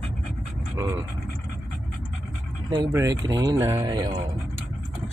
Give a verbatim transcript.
Hmm. Nag-break kanina. Yung